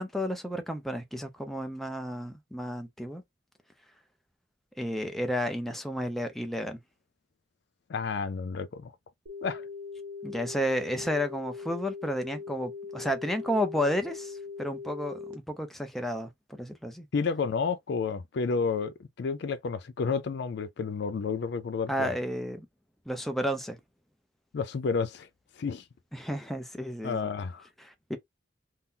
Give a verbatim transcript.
tanto de los supercampeones, quizás como es más, más antigua, eh, era Inazuma Ele- Eleven. Ah, no lo reconozco. Ya ese, ese era como fútbol, pero tenían como, o sea, tenían como poderes, pero un poco, un poco exagerados, por decirlo así. Sí la conozco, pero creo que la conocí con otro nombre, pero no logro recordar Ah, cuál. eh, los Super once. La Super once, sí. Sí, sí, sí. Ah,